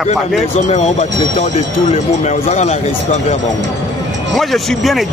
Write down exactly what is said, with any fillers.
Moi, je suis bien